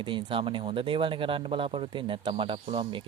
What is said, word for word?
ඉතින් සාමාන්‍ය හොඳ දේවල්නේ කරන්න බලාපොරොත්තු වෙන්නේ. නැත්තම් මට පුළුවන් මේක